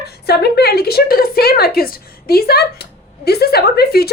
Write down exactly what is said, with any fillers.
submit my allegation to the same accused. These are, this is about my future.